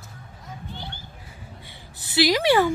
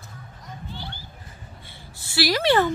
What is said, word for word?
十秒。